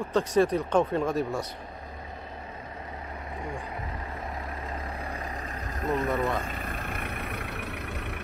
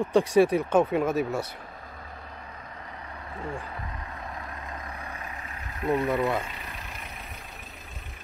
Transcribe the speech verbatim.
الطاكسيات يلقاو فين غادي بلاصه. منظر واعر.